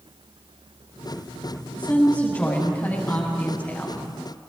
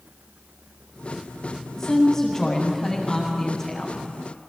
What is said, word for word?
Send to join cutting off the entail.